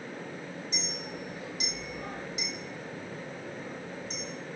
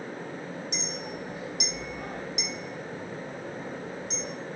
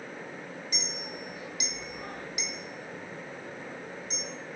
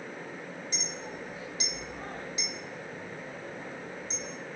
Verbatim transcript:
(no speech)